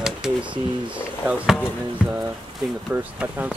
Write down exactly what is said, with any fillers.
Uh, Casey's, Kelsey getting his, uh, being the first touchdown